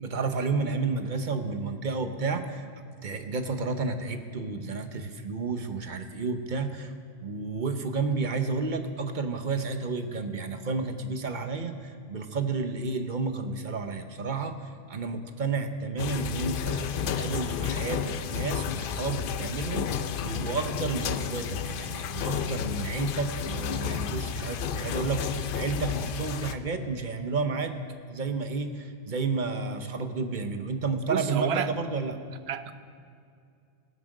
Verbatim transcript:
متعرف عليهم من ايام المدرسه وبالمنطقه وبتاع. جت فترات انا تعبت واتزنقت في فلوس ومش عارف ايه وبتاع، ووقفوا جنبي. عايز اقول لك اكتر ما اخويا ساعتها وقف جنبي، يعني اخويا ما كانش بيسال عليا بالقدر اللي ايه اللي هم كانوا بيسالوا عليا بصراحه. انا مقتنع تماما ان الشغل في حياتي ناس وصحاب بتعمله واكتر من اخواتك، اكتر من عيلتك. عايز اقول لك عيلتك نفسهم في حاجات مش هيعملوها معاك زي ما ايه زي ما اصحابك دول بيعملوا. انت مقتنع بص هو بالمبدأ ده انا برضه ولا لا؟